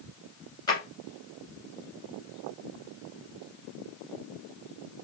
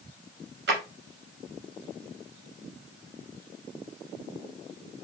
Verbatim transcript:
(no speech)